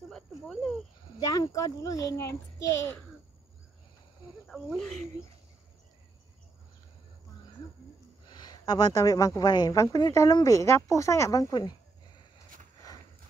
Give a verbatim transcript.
Sebab tu boleh. Dah kau dulu ringan sikit. Tak boleh. Abang tak ambil bangku main. Bangku ni dah lembik. Rapuh sangat bangku ni.